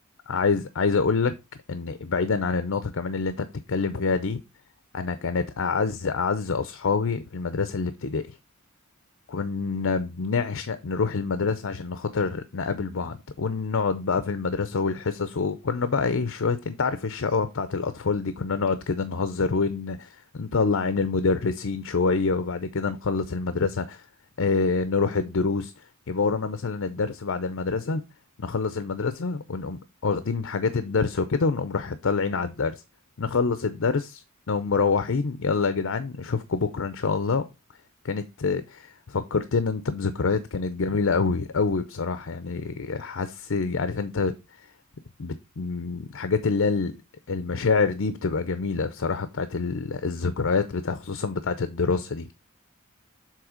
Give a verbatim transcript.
عايز عايز اقول لك ان بعيدا عن النقطه كمان اللي انت بتتكلم فيها دي، انا كانت اعز اعز اصحابي في المدرسه الابتدائي. كنا بنعشق نروح المدرسه عشان خاطر نقابل بعض ونقعد بقى في المدرسه والحصص، وكنا بقى ايه شويه، انت عارف الشقاوه بتاعت الاطفال دي، كنا نقعد كده نهزر ون نطلع عين المدرسين شويه، وبعد كده نخلص المدرسه آه نروح الدروس. يبقى ورانا مثلا الدرس بعد المدرسة، نخلص المدرسة ونقوم واخدين حاجات الدرس وكده، ونقوم رايح طالعين على الدرس، نخلص الدرس نقوم مروحين، يلا يا جدعان نشوفكم بكرة إن شاء الله. كانت آه، فكرتنا انت بذكريات كانت جميلة قوي قوي بصراحة. يعني حس عارف انت بت... م- حاجات اللي هي ال- المشاعر دي بتبقى جميلة بصراحة، بتاعت ال- الذكريات بتاع خصوصا بتاعت الدراسة دي.